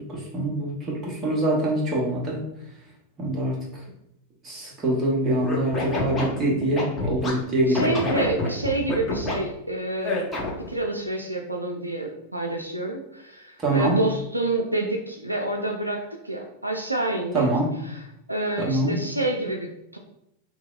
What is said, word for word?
tutku sonu. Bu tutku sonu zaten hiç olmadı. Ben de artık sıkıldığım bir anda rekabetti diye oldu diye Şey geliyor. gibi, şey gibi bir şey, eee, Evet. fikir alışverişi yapalım diye paylaşıyorum. Eee, Tamam. dostum dedik ve orada bıraktık ya, aşağı indik. Tamam. Eee, işte Tamam. şey gibi bir